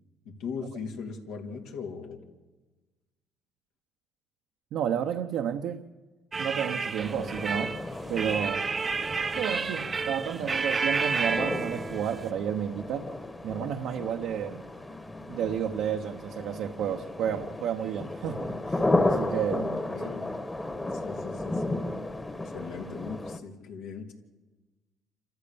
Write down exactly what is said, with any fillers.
¿Y tú sí sueles jugar mucho? o- No, la verdad que últimamente no tengo mucho tiempo, así que no. Pero, pero sí, cada tanto tengo tiempo. Mi hermano suele jugar por ahí, él me invita. Mi hermano es más igual de, de League of Legends, esa clase de juegos. Juega, juega muy bien. Así que, sí. Sí, sí, sí, sí. Excelente, ¿no? Pues sí, qué bien.